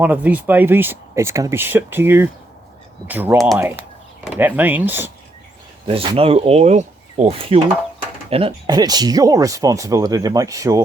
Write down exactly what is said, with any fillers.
one of these babies, it's going to be shipped to you dry. That means there's no oil or fuel in it, and it's your responsibility to make sure